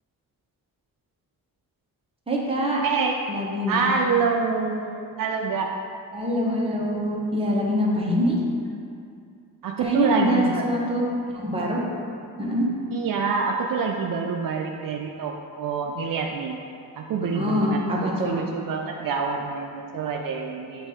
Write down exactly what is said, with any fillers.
Hai Kak, Eh, lagi halo, halo gak? halo halo. Ya lagi ngapain nih? Aku tuh Kayaknya ada lagi, sesuatu yang baru. Heeh. iya, aku tuh lagi baru balik dari toko. Nih lihat nih, aku beli Oh, mainan apa tuh? lucu-lucu banget gak warnanya. Coba deh, nih.